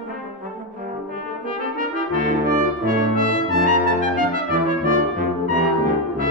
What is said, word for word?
(no speech)